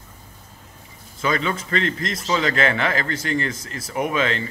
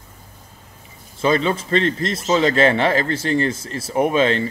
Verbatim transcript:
So it looks pretty peaceful again, huh? Everything is, is over in